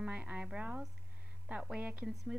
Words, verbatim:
my eyebrows. That way I can smooth